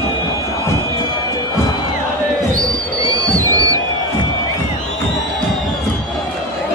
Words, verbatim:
(no speech)